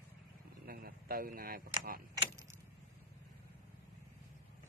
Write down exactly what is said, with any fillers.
nâng là tư này và còn